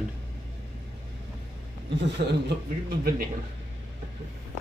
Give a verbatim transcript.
Look, look at the banana.